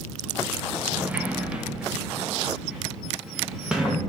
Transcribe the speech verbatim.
(no speech)